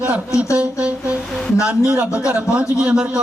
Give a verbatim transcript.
ਧਰਤੀ ਤੇ ਨਾਨੀ ਰੱਬ ਘਰ ਪਹੁੰਚ ਗਈ ਅਮਰੀਕਾ